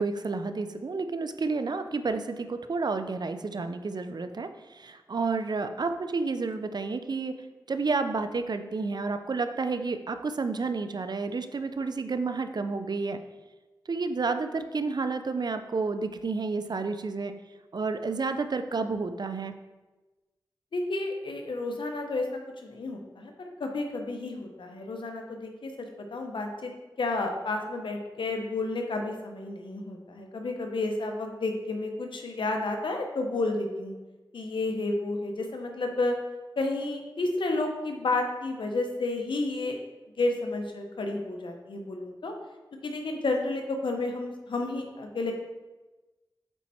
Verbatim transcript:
को एक सलाह दे सकूँ, लेकिन उसके लिए ना आपकी परिस्थिति को थोड़ा और गहराई से जानने की ज़रूरत है। और आप मुझे ये ज़रूर बताइए कि जब ये आप बातें करती हैं और आपको लगता है कि आपको समझा नहीं जा रहा है, रिश्ते में थोड़ी-सी गर्माहट कम हो गई है, तो ये ज़्यादातर किन हालातों में आपको दिखती हैं ये सारी चीज़ें और ज़्यादातर कब होता है? देखिए, ए, रोज़ाना तो ऐसा कुछ नहीं होता है, पर कभी-कभी ही होता है। रोज़ाना तो देखिए सच बताऊँ, बातचीत क्या पास में बैठ के बोलने का भी समय नहीं होता है। कभी-कभी ऐसा वक़्त देख के मैं कुछ याद आता है तो बोल देती हूँ कि ये है, वो है। जैसे मतलब कहीं तीसरे लोग की बात की वज़ह से ही ये गैर-समझ खड़ी हो जाती है बोलूँ तो। क्योंकि देखिए जनरली तो घर में हम हम ही अकेले